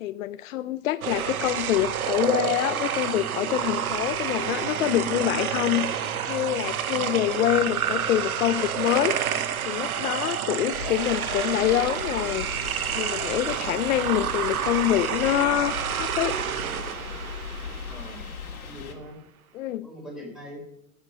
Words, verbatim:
thì mình không chắc là cái công việc ở quê á, với công việc ở trên thành phố của mình á, nó có được như vậy không? Hay là khi về quê mình phải tìm một công việc mới, thì lúc đó tuổi của mình cũng đã lớn rồi, thì mình nghĩ cái khả năng mình tìm được công việc nó cái ừ. Có một quan điểm hay